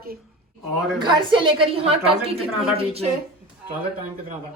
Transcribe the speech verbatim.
के और घर से लेकर यहाँ तक की कितनी पीछे। टाइम कितना था?